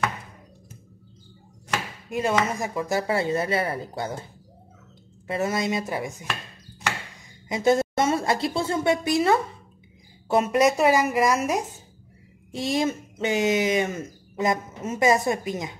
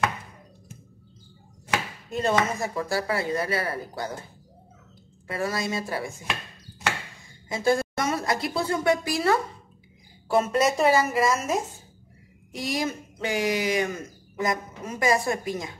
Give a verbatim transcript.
Y lo vamos a cortar para ayudarle a la licuadora. Perdón, ahí me atravesé. Entonces vamos, aquí puse un pepino completo, eran grandes. Y eh, la, un pedazo de piña.